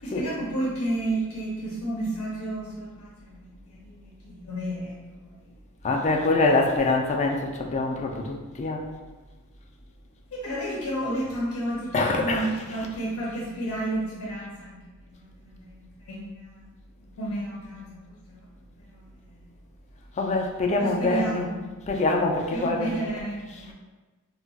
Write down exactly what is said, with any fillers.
Sì, Spiegato poi che, che, che il suo messaggio sulla pace è di chi di dovere. Ah beh, quella è la speranza, penso che abbiamo proprio tutti. Eh. Sì, però vedi che ho letto anche oggi qualche, qualche spiraglio di speranza, anche come notato purtroppo. Vabbè, speriamo bene, speriamo perché guarda.